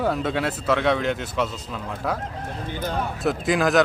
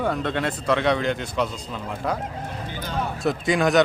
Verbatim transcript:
అందుకనేసి త్వరగా వీడియో తీసుకోవాల్సి వస్తుంది అనమాట. సో తీన్ హజార్